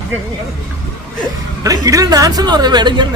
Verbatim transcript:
dance എന്ന് പറഞ്ഞ